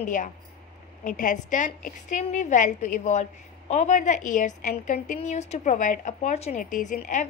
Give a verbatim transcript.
India. It has done extremely well to evolve over the years and continues to provide opportunities in every